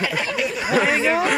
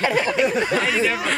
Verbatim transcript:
There you go.